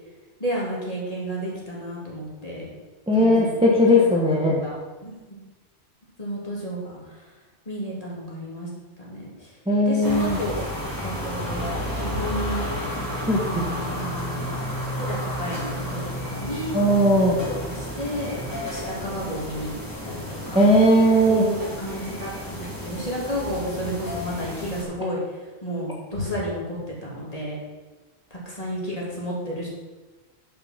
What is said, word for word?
レアな経験ができたなと思って、えー、素敵ですね。松本城が見れたのがありましたね。えー、で、その後、えっと、うんうん、小高いところに、して、白川郷に行ったりとか、えー、白川郷もそれこそまだ雪がすごい、もうどっさり残ってたので、たくさん雪が積もってる